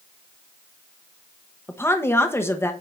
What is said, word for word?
Upon the authors of that